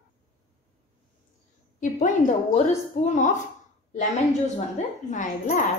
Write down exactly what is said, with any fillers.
இப்போ இந்த ஒரு ஸ்பூன் ஆஃப் லெமன் ஜூஸ் வந்து நான் இதில் ஆட்